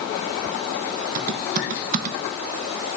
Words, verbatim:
(no speech)